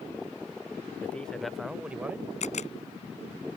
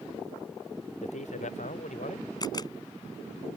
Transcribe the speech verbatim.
Petit, send that file. What do you want?